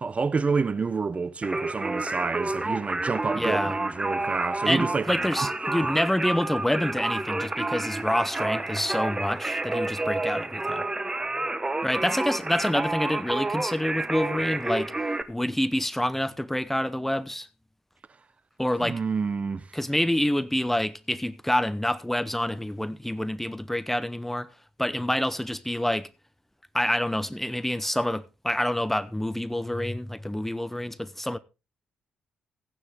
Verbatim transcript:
Hulk is really maneuverable too for someone his size. Like he can like jump up yeah. buildings really fast. So and he just, like, like there's you'd never be able to web him to anything just because his raw strength is so much that he would just break out every time. Right? That's I guess that's another thing I didn't really consider with Wolverine. Like, would he be strong enough to break out of the webs? Or like, because mm. maybe it would be like if you got enough webs on him, he wouldn't he wouldn't be able to break out anymore. But it might also just be like. I, I don't know, maybe in some of the, like, I don't know about movie Wolverine, like the movie Wolverines, but some of